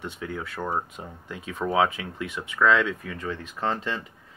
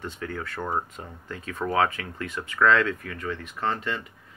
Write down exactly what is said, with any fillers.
this video short. So thank you for watching. Please subscribe if you enjoy these content.